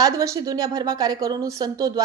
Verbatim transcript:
આ વર્ષે દુનિયાભરમાં કાર્યકરોનું સંતો દ્વારા